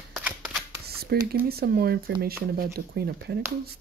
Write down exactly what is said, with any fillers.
Spirit, give me some more information about the Queen of Pentacles.